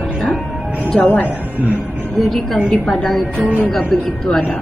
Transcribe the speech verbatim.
Jawa ya. Hmm. Jadi kalau di Padang itu nggak begitu ada